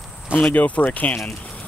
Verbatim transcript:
I'm gonna go for a cannon.